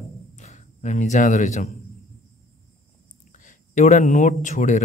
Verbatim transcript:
हामी जाँदो रहेछौँ। एउटा नोड छोडेर